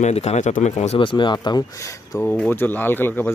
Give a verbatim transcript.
मैं दिखाना चाहता हूँ मैं कौन से बस में आता हूँ। तो वो जो लाल कलर का बस